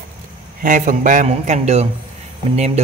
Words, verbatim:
hai phần ba muỗng canh đường. Mình nêm đường